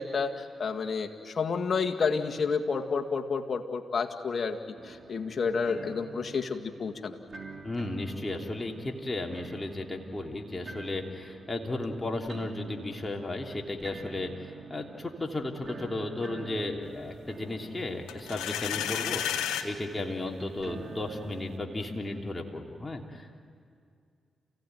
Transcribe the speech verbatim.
একটা আ মানে সমন্বয়কারী হিসেবে পরপর, পরপর, পরপর কাজ করে আরকি এই বিষয়টার একদম পুরো শেষ অবধি পৌঁছানো। হুম, নিশ্চয়ই। আসলে এই ক্ষেত্রে আমি আসলে যেটা করি যে আসলে অ্যা ধরুন পড়াশোনার যদি বিষয় হয় সেটাকে আসলে আ ছোট্ট, ছোট, ছোট, ছোট ধরুন যে একটা জিনিসকে একটা সাবজেক্ট আমি পড়ব, এইটাকে আমি অন্তত দশ মিনিট বা বিশ মিনিট ধরে পড়ব, হ্যাঁ?